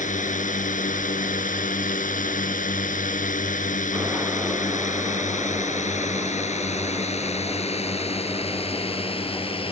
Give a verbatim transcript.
(no speech)